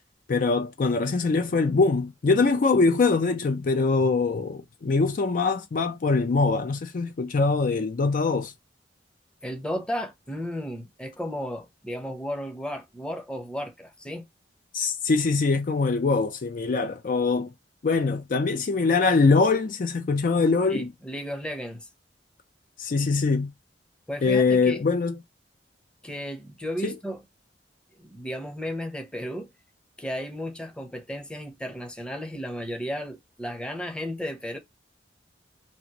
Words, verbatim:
Pero cuando recién salió fue el boom. Yo también juego videojuegos, de hecho, pero mi gusto más va por el MOBA. No sé si has escuchado del Dota dos. El Dota mm, es como, digamos, World of War, World of Warcraft, ¿sí? Sí, sí, sí, es como el WoW, similar. O, bueno, también similar al LOL, si has escuchado de LOL. Sí, League of Legends. Sí, sí, sí. Pues fíjate Eh, que, bueno, que yo he sí. visto, digamos, memes de Perú, que hay muchas competencias internacionales y la mayoría las gana gente de Perú.